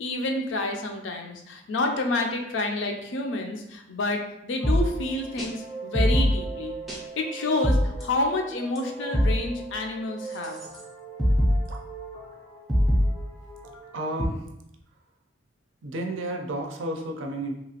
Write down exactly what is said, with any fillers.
even cry sometimes. Not dramatic crying like humans, but they do feel things very deeply. It shows how much emotional range animals have. Um, then there are dogs also coming in